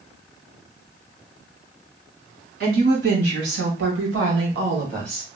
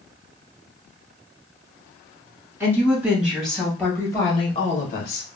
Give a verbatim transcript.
And you avenge yourself by reviling all of us.